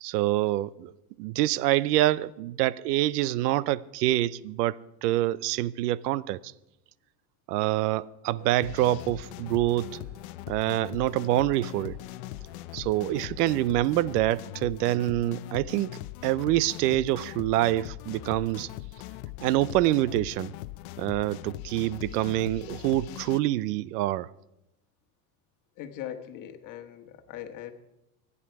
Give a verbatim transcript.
So, this idea that age is not a gauge but uh, simply a context, uh, a backdrop of growth, uh, not a boundary for it. So, if you can remember that, uh, then I think every stage of life becomes an open invitation uh, to keep becoming who truly we are. Exactly, and I, I